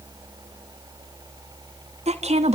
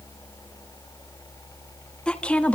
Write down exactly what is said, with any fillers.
That cannibal